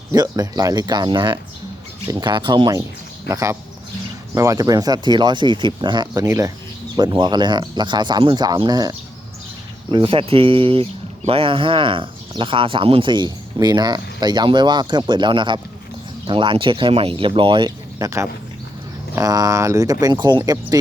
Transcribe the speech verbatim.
เยอะเลยหลายรายการนะฮะสินค้าเข้าใหม่นะครับไม่ว่าจะเป็น แซด ที หนึ่งร้อยสี่สิบนะฮะตัวนี้เลยเปิดหัวกันเลยฮะราคา สามหมื่นสามพัน นะฮะหรือ แซด ที หนึ่งร้อยห้าสิบห้า ราคา สามหมื่นสี่พัน มีนะฮะแต่ย้ำไว้ว่าเครื่องเปิดแล้วนะครับทางร้านเช็คให้ใหม่เรียบร้อยนะครับอ่าหรือจะเป็นโครง เอฟ ที